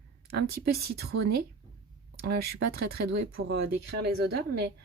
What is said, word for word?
un petit peu citronné. Euh, je suis pas très très douée pour euh, décrire les odeurs, mais